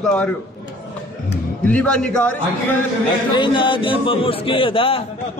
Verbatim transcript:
Iliban ni gari. Akin na din pamuski ada.